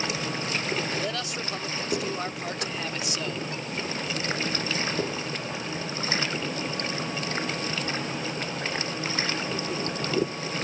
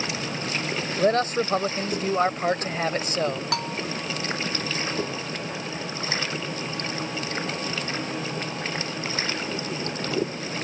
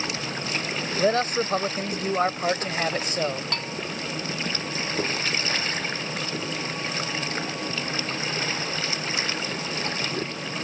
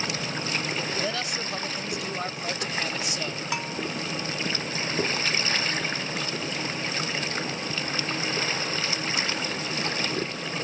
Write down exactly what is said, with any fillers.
Let us Republicans do our part to have it so.